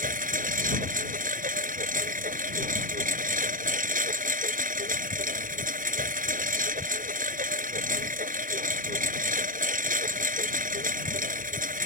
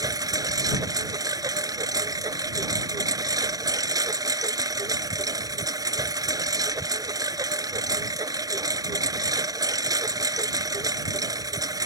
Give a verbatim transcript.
(no speech)